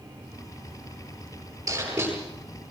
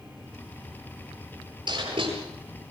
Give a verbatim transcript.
(no speech)